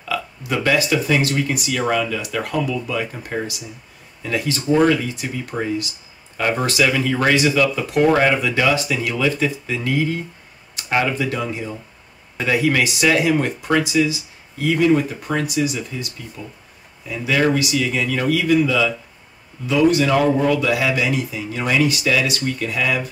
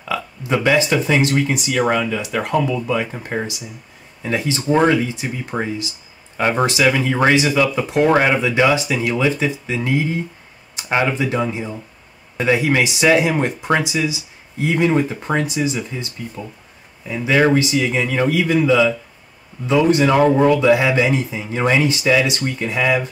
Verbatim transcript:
uh, the best of things we can see around us. They're humbled by comparison, and that he's worthy to be praised. Uh, verse seven, he raiseth up the poor out of the dust, and he lifteth the needy out of the dunghill, that he may set him with princes, even with the princes of his people. And there we see again, you know, even the those in our world that have anything, you know, any status we can have,